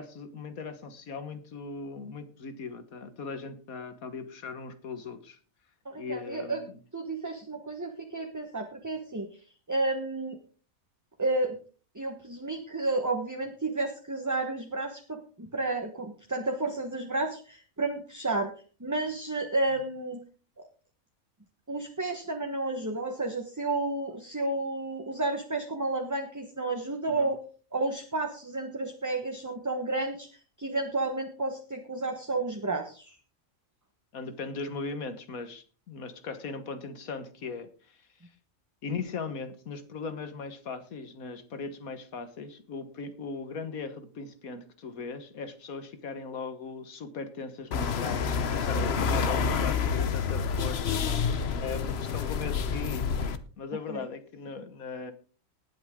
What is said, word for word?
uma interação social muito, muito positiva. Tá? Toda a gente está tá ali a puxar uns pelos outros. Oh, Ricardo, e, eu, eu, tu disseste uma coisa e eu fiquei a pensar, porque é assim, hum, uh, eu presumi que, obviamente, tivesse que usar os braços, para, para, portanto, a força dos braços para me puxar, mas hum, os pés também não ajudam, ou seja, se eu, se eu usar os pés como alavanca, isso não ajuda, não. Ou, ou os espaços entre as pegas são tão grandes que eventualmente posso ter que usar só os braços? Não, depende dos movimentos, mas, mas tocaste aí num ponto interessante que é, inicialmente, nos problemas mais fáceis, nas paredes mais fáceis, o, o grande erro do principiante que tu vês é as pessoas ficarem logo super tensas com os braços, é, porque estão com medo de ir. Mas a verdade é que no, na,